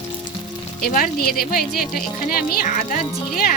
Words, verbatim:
এবার দিয়ে দেবো এই যে এটা এখানে আমি আদা জিরে